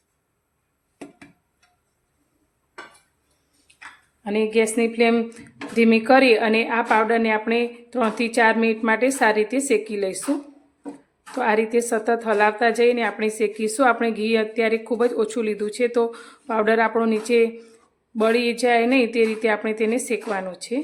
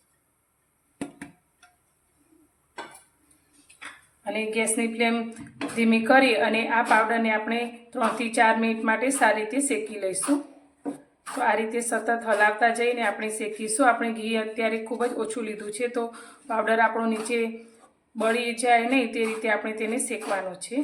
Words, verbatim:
અને ગેસની ફ્લેમ ધીમી કરી અને આ પાવડરને આપણે ત્રણથી ચાર મિનિટ માટે સારી રીતે શેકી લઈશું. તો આ રીતે સતત હલાવતા જઈને આપણે શેકીશું. આપણે ઘી અત્યારે ખૂબ જ ઓછું લીધું છે, તો પાવડર આપણો નીચે બળી જાય નહીં તે રીતે આપણે તેને શેકવાનું છે.